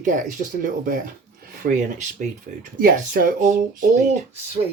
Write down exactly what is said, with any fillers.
get is just a little bit free and it's speed food. Yeah, so all speed. all sweet